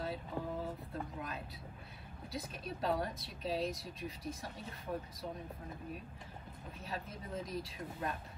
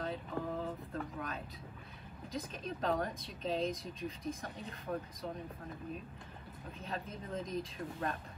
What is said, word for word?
side of the right. Just get your balance, your gaze, your drifty, something to focus on in front of you. Or if you have the ability to wrap